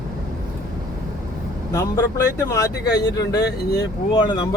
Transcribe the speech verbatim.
Number plate മാറ്റി കഴിഞ്ഞിട്ടുണ്ട്. ഇനി പോവാണ്. നമ്പർ